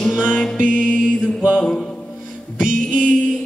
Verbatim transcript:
She might be the one, be